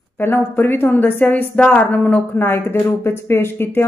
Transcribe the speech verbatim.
ਪਹਿਲਾਂ ਉੱਪਰ ਵੀ ਤੁਹਾਨੂੰ ਦੱਸਿਆ ਵੀ ਸਧਾਰਨ ਮਨੁੱਖ ਨਾਇਕ ਦੇ ਰੂਪ ਵਿੱਚ ਪੇਸ਼ ਕੀਤੇ